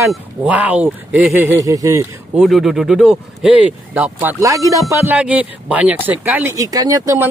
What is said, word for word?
Wow, hehehehe, uduh, duduh, duduh, hei, dapat lagi, dapat lagi, banyak sekali ikannya teman.